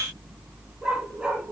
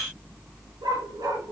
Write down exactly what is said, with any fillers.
(no speech)